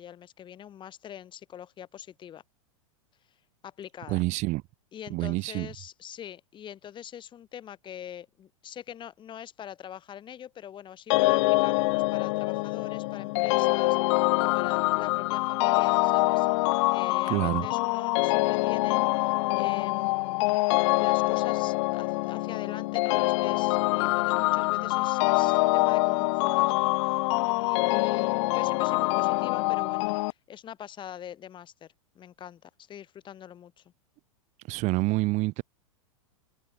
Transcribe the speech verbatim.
y el mes que viene un máster en psicología positiva aplicada. Buenísimo. Y entonces, buenísimo. sí, y entonces es un tema que sé que no, no es para trabajar en ello, pero bueno, sí voy a aplicarlo pues, para trabajadores, para empresas, para la propia familia, ¿sabes? Eh, claro. A veces uno no siempre tiene eh, las cosas hacia adelante, no las ves, y entonces muchas veces es, es un tema de cómo enfocas, ¿no? Y, y yo siempre soy muy positiva, pero bueno, es una pasada de, de máster, me encanta, estoy disfrutándolo mucho. Suena muy, muy interesante.